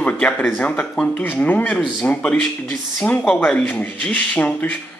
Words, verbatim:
que apresenta quantos números ímpares de cinco algarismos distintos